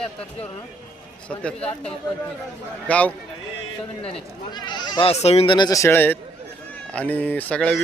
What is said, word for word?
गाव पहा संविधानाच्या शेळ्या आहेत आणि सगळ्या